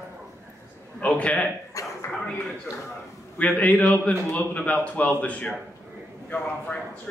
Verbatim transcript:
Okay. How many units are we have eight open. We'll open about twelve this year. Go on, Frank.